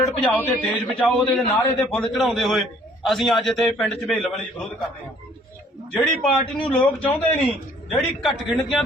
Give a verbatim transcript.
ਭਜਾਓ ਤੇ ਦੇਸ਼ ਬਚਾਓ ਉਹਦੇ ਨਾਅਰੇ ਤੇ ਫੁੱਲ ਚੜਾਉਂਦੇ ਹੋਏ ਅਸੀਂ ਅੱਜ ਇੱਥੇ ਪਿੰਡ ਝਬੇਲ ਵਾਲੀ ਵਿਰੋਧ ਕਰਦੇ ਹਾਂ। ਜਿਹੜੀ ਪਾਰਟੀ ਨੂੰ ਲੋਕ ਚਾਹੁੰਦੇ ਨਹੀਂ, ਜਿਹੜੀ ਘੱਟ ਗਿਣਤੀਆਂ